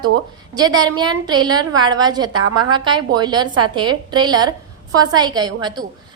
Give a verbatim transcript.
તો જે દરમિયાન ટ્રેલર વાળવા જતા મહાકાય બોઇલર સાથે ટ્રેલર ફસાઈ ગયું હતું।